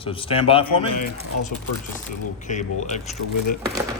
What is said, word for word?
So stand by for me. I also purchased a little cable extra with it.